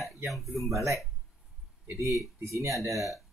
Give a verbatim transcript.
yang belum balik. Jadi di sini ada